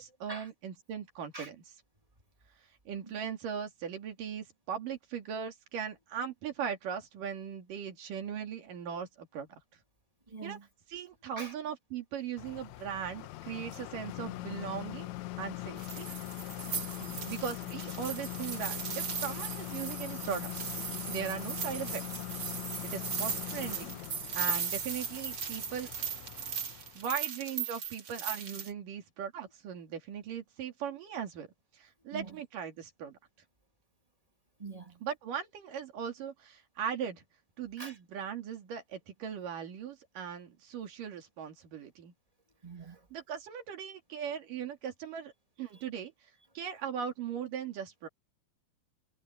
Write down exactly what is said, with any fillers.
earn instant confidence. Influencers, celebrities, public figures can amplify trust when they genuinely endorse a product. You know, Yeah. seeing thousands of people using a brand creates a sense of belonging and safety, because we always think that if someone is using any product, there are no side effects. It is cost friendly, and definitely people, wide range of people are using these products, and definitely it's safe for me as well. Let Yeah. me try this product. Yeah. But one thing is also added to these brands is the ethical values and social responsibility. Yeah. The customer today care, you know, customer today care about more than just product.